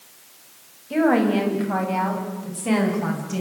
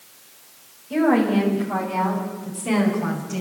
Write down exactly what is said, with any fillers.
"Here I am," he cried out, but Santa Claus didn't